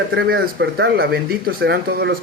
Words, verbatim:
atreve a despertarla. Benditos serán todos los